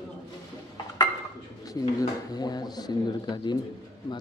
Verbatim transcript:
सिंदूर है आज, सिंदूर का दिन।